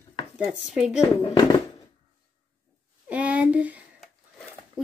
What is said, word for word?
That's pretty good. And